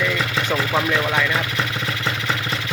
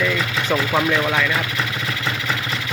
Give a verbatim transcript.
ส่งความเร็วอะไรนะครับ